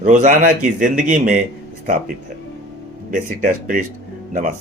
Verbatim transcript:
रोजाना की जिंदगी में स्थापित है। बेसिक टेस्ट पृष्ठ नमस्कार।